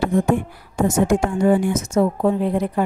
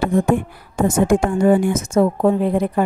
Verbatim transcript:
होते त्यासाठी तांदूळ आणि असं चौकोन वगैरे काढ